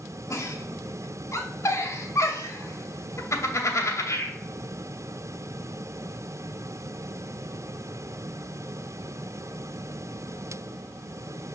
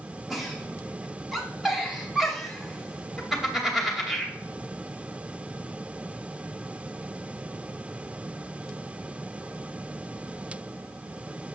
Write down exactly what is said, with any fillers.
(no speech)